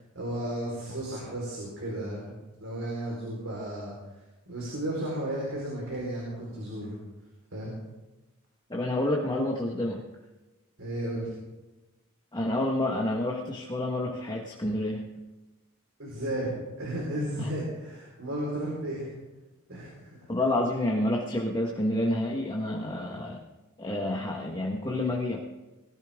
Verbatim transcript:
هو فسح بس وكده، لو يعني هتزور بقى اسكندرية بصراحة وهي كذا مكان يعني ممكن تزوره، فاهم. طب انا هقول لك معلومه تصدمك. ايه قولي. انا اول ما انا ما رحتش ولا مره في حياتي اسكندريه. ازاي؟ ازاي؟ امال بتروح فين؟ والله العظيم يعني ما رحتش قبل كده اسكندريه نهائي. انا آه آه، ح- يعني كل ما اجي